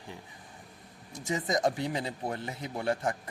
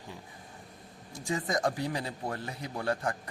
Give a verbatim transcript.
जैसे अभी मैंने पहले ही बोला था